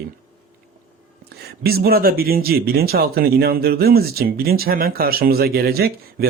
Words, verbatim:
Biz burada bilinci, bilinçaltını inandırdığımız için bilinç hemen karşımıza gelecek ve